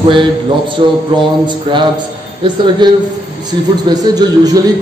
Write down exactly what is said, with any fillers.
squid, lobster, prawns, crabs, इस तरह के सी फूड्स में से जो यूजुअली